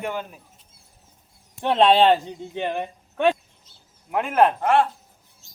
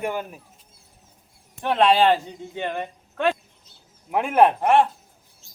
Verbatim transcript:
ગવનની તો લાયા છે ડીજે હવે કોઈ મણીલાલ હા